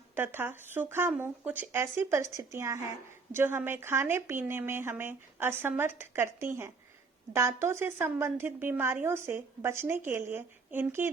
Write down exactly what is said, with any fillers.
तथा सूखा मुंह कुछ ऐसी परिस्थितियां हैं जो हमें खाने पीने में हमें असमर्थ करती हैं। दांतों से संबंधित बीमारियों से बचने के लिए इनकी